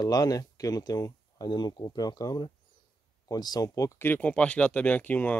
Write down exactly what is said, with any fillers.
lá, né? Porque eu não tenho, ainda não comprei uma câmera. Condição pouca. Eu queria compartilhar também aqui uma,